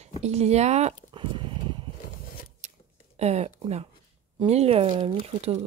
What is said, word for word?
Il y a euh, oula, mille, euh, mille photos